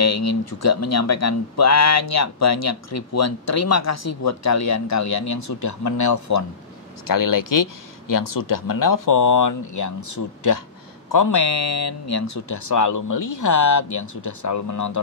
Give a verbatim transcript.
Saya ingin juga menyampaikan banyak-banyak ribuan terima kasih buat kalian-kalian yang sudah menelpon. Sekali lagi, yang sudah menelpon, yang sudah komen, yang sudah selalu melihat, yang sudah selalu menonton